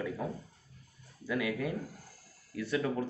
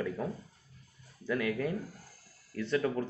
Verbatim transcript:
கிடைக்கும். தென் எகைன் இசட்டை பொறுத்த